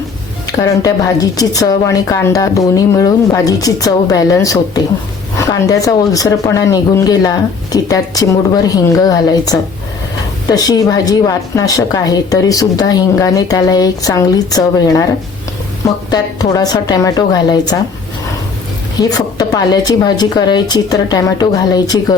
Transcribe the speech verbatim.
कारण त्या भाजीची चव आणि कांदा दोन्ही मिळून भाजीची चव बॅलन्स होते. कांद्याचा ओलसरपणा निघून गेला की त्यात चिमूटभर हिंग घालायचं. तशी ही भाजी वातनाशक आहे, तरी सुद्धा हिंगाने त्याला एक चांगली चव येणार. मग त्यात थोडासा टोमॅटो घालायचा. ही फक्त पाल्याची भाजी करायची तर टोमॅटो घालायची गरज